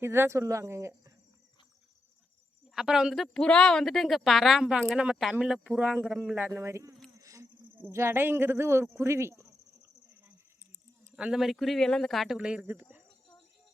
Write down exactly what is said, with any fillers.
இதுதான் சொல்லுவாங்க இங்கே. அப்புறம் வந்துட்டு புறா வந்துட்டு இங்கே பராம்பாங்க, நம்ம தமிழில் புறாங்கிறோம்ல அந்த மாதிரி. ஜடைங்கிறது ஒரு குருவி, அந்த மாதிரி குருவியெல்லாம் இந்த காட்டுக்குள்ளே இருக்குது.